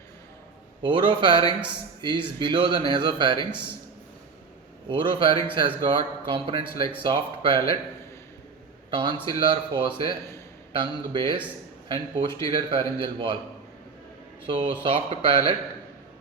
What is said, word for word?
Oropharynx is below the nasopharynx. Oropharynx has got components like soft palate, tonsillar fossa, tongue base and posterior pharyngeal wall. So soft palate,